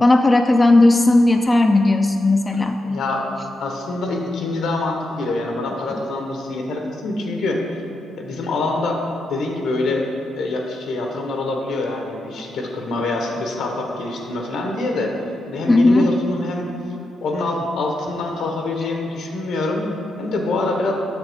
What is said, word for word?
Bana para kazandırsın yeter mi diyorsun mesela? Ya aslında ikinci daha mantıklı geliyor. Yani bana para kazandırsın yeter kısmı. Çünkü bizim alanda dediğin gibi öyle e, ya- şey yatırımlar olabiliyor yani bir şirket kurma veya bir startup geliştirme falan diye de hani Hı hem yeni hı. mezunum hem onun alt- altından kalkabileceğimi düşünmüyorum. Hem de bu ara biraz